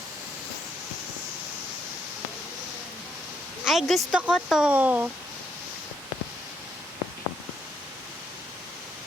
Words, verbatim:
Ay, gusto ko to.